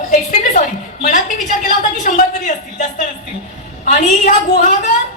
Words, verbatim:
Extremely sorry, मनात मी विचार केला होता की शंभर तरी असतील, जास्त नसतील. आणि या गुहागर